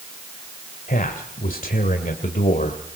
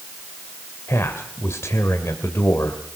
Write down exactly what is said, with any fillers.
Cat was tearing at the door.